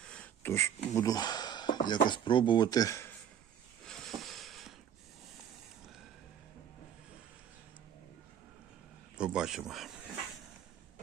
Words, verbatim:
Тож буду якось пробувати побачимо.